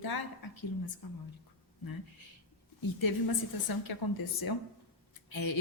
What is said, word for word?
evitar aquilo mais calórico, né? E teve uma situação que aconteceu, é,